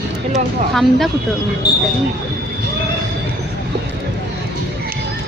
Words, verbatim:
थांबदा कुठं